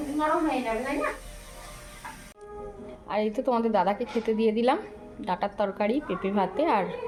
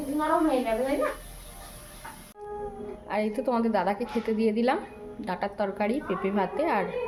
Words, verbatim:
নরম হয়ে যাবে, তাই না? আর এই তো তোমাদের দাদাকে খেতে দিয়ে দিলাম ডাঁটার তরকারি পেঁপে ভাতে আর